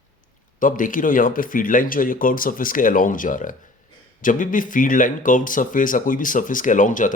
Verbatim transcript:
तो आप देख ही रहो यहाँ पे फीड लाइन जो है ये कर्व्ड सरफेस के अलोंग जा रहा है। जब भी फीड लाइन कर्व्ड सरफेस या कोई भी सरफेस के अलोंग जाता है